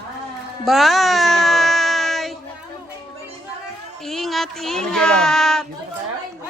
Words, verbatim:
Bye! Ingat, ingat!